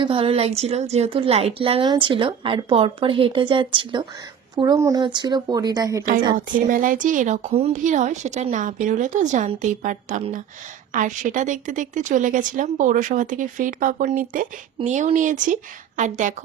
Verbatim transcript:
ভালো লাগছিল, যেহেতু লাইট লাগানো ছিল আর পরপর হেঁটে যাচ্ছিল, পুরো মনে হচ্ছিল পরীরা হেঁটে যাচ্ছে। আর রথের মেলায় যে এরকম ভিড় হয় সেটা না বেরোলে তো জানতেই পারতাম না। আর সেটা দেখতে দেখতে চলে গেছিলাম পৌরসভা থেকে ফ্রির পাঁপড় নিতে, নিয়েও নিয়েছি। আর দেখো